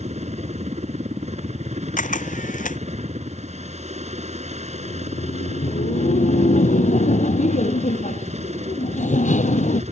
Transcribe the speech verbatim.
(no speech)